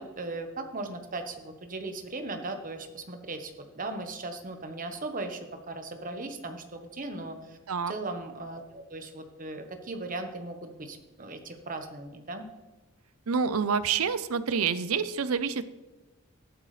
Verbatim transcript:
Э, как можно, кстати, вот уделить время, да, то есть посмотреть, вот, да, мы сейчас, ну, там не особо еще пока разобрались, там что где, но в Так. целом, а, то есть вот э, какие варианты могут быть э, этих празднований, да? Ну, вообще, смотри, здесь все зависит